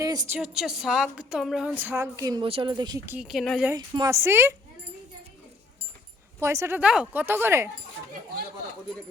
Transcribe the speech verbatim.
এসছে হচ্ছে শাক, তো আমরা এখন শাক কিনবো। চলো দেখি কি কেনা যায়। মাসি পয়সাটা দাও, কত করে?